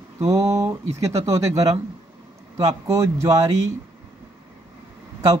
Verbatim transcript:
तो इसके तत्व होते गर्म, तो आपको ज्वारी का